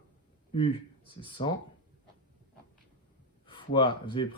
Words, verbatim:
U, c'est cent, fois V',